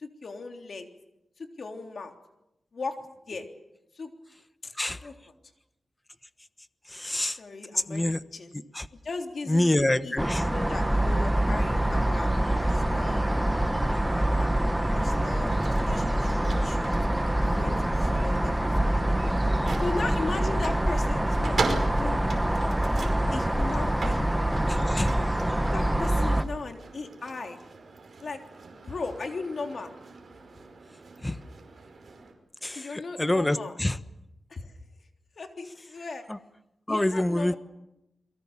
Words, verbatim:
took your own legs, took your own mouth, walked there, took oh God, sorry, am I Me, teaching? It just gives me me, I relief agree. to know that oh, you're carrying anger towards me. You are my personal issue, and I'm going to resolve it with you. So now imagine that person is not even a human being. That person is now an A I. Like, bro, are you normal? You're I not don't normal. understand. I swear. How You is it have no moving?